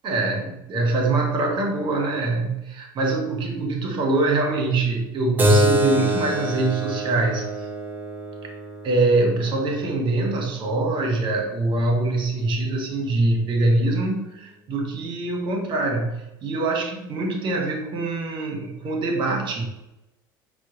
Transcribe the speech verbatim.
É, é, faz uma troca boa, né? Mas o, o que, o que tu falou é realmente, eu consigo ver muito mais nas redes sociais, é, o pessoal defendendo a soja ou algo nesse sentido assim de veganismo do que o contrário. E eu acho que muito tem a ver com, com o debate.